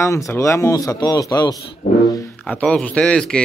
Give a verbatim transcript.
Saludamos a todos, todos, a todos ustedes que